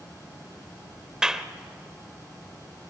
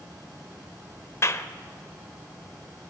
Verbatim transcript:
(no speech)